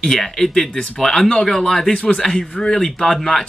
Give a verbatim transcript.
Yeah, it did disappoint. I'm not gonna lie, this was a really bad match.